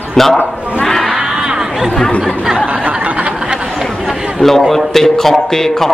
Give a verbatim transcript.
nó lột tê khóc kê khóc